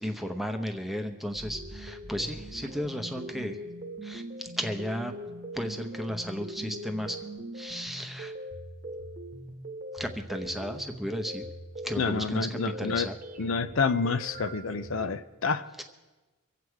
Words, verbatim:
informarme, leer. Entonces, pues sí, sí tienes razón que, que allá puede ser que la salud sí esté más capitalizada, se pudiera decir. Que lo no, que buscan no, es capitalizar. No, no, no está más capitalizada, está